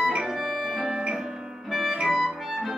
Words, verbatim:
(no speech)